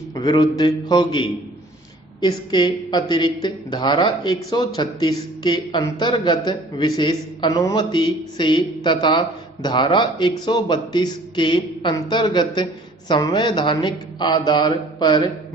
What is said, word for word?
विरुद्ध होगी। इसके अतिरिक्त धारा एक सौ छत्तीस के अंतर्गत विशेष अनुमति से तथा धारा एक सौ बत्तीस के अंतर्गत संवैधानिक आधार पर